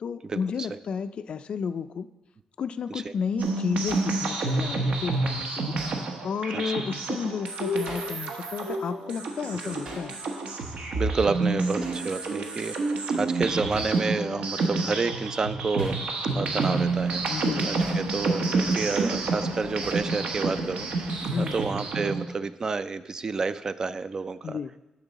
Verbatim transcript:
तो बिल्कुल मुझे सही। लगता है कि ऐसे लोगों को कुछ न कुछ जी, नई चीज़ें सीखनी चाहिए, आदतें बनानी चाहिए और अच्छा। उससे मुझे लगता है तनाव कम हो सकता है। वैसे आपको लगता है ऐसा होता है? बिल्कुल, आपने बहुत अच्छी बात कही कि आज के ज़माने में अ, मतलब हर एक इंसान को अ, तनाव रहता है। अ, ठीक है, तो क्योंकि अ, ख़ासकर जो बड़े शहर की बात करूँ अ, तो हुँ, वहाँ पे मतलब इतना ए बिज़ी लाइफ़ रहता है लोगों का जी।